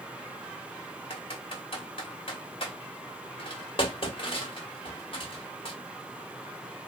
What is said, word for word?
(no speech)